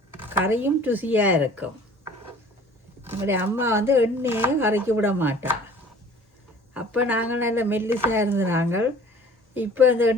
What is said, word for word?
கறியும் ருசியாக இருக்கும். எங்களுடைய அம்மா வந்து எண்ணெயே கறிக்க விட மாட்டாள். அப்போ நாங்கள் நல்ல மெல்லிசாக இருந்துறாங்க. இப்போ இந்த